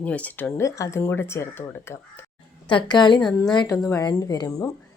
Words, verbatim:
ഇനി വെച്ചിട്ടുണ്ട്, അതും കൂടെ ചേർത്ത് കൊടുക്കാം. തക്കാളി നന്നായിട്ടൊന്ന് വഴഞ്ഞ് വരുമ്പം